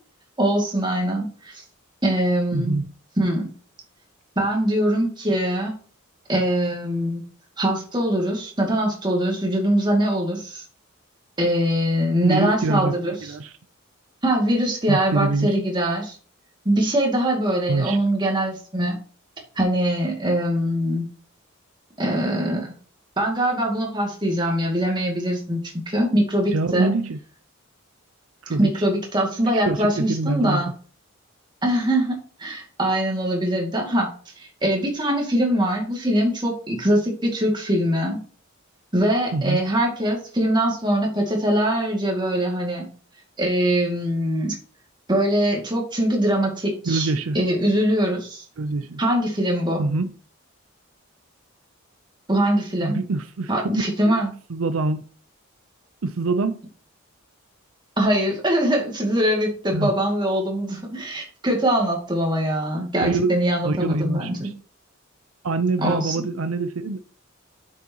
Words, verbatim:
Olsun, aynen. Hı Emm, hı. hımm. Ben diyorum ki, emm, hasta oluruz. Neden hasta oluyoruz? Vücudumuza ne olur? Eee, neler Virüs girer, bakteri saldırır? girer. Ha, virüs girer, Bakteri bakteri girer. girer. Bir şey daha böyle, Bağışık. onun genel ismi, hani, emm, eee, ben galiba buna pas diyeceğim ya, bilemeyebilirsin çünkü. Cevap Mikrobikti. neydi ki? Mikrobik. Mikrobikti. Aslında Bitki örtükle yaklaşmıştın kelimelerden biri. da. Aynen, olabilirdi. Ha, eee, bir tane film var. Bu film çok klasik bir Türk filmi ve, Hı hı. eee, herkes filmden sonra peçetelerce böyle, hani, emm, böyle çok çünkü dramatik, Gözyaşı. eee, üzülüyoruz. Gözyaşı. Hangi film Hı bu? hı. Bu hangi film? Bir ıssız Ha, bir çok fikrin var mı? ıssız adam. Issız Adam? Hayır. Süre bitti. Hıı. Babam ve oğlumdu. Kötü anlattım ama ya. Hayır, Gerçekten iyi hayır, anlatamadım bence. hayırlıymış. Anne veya baba Olsun. de anne deseydin.